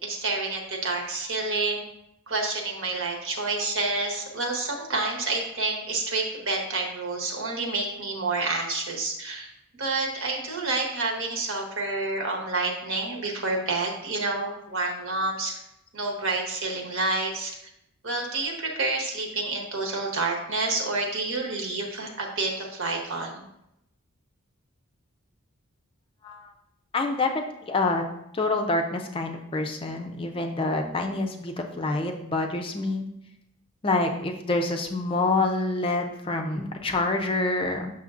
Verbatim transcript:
staring at the dark ceiling, questioning my life choices. Well, sometimes I think strict bedtime rules only make me more anxious. But I do like having softer um, lighting before bed, you know, warm lamps, no bright ceiling lights. Well, do you prefer sleeping in total darkness or do you leave a bit of light on? I'm definitely a total darkness kind of person. Even the tiniest bit of light bothers me. Like if there's a small L E D from a charger